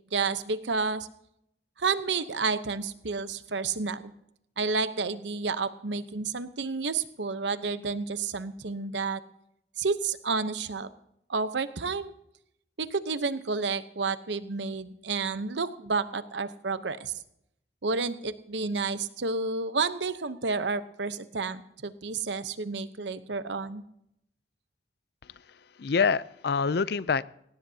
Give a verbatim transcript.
just because handmade items feels personal. I like the idea of making something useful rather than just something that sits on a shelf. Over time, we could even collect what we've made and look back at our progress. Wouldn't it be nice to one day compare our first attempt to pieces we make later on? Yeah, uh, looking back